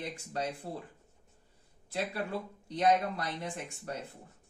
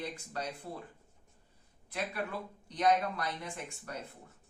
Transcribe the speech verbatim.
X by four, check कर लो, ये आएगा माइनस एक्स बाय फोर।